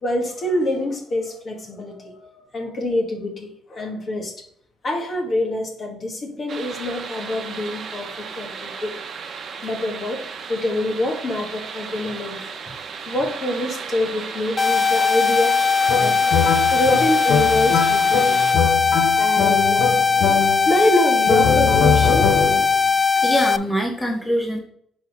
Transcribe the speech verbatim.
while still leaving space flexibility and creativity and rest. I have realized that discipline is not about being perfect every day, but about returning what mattered again and again. What really stayed with me is the idea of routine involves routine. And uh, may I know your conclusion? Yeah, my conclusion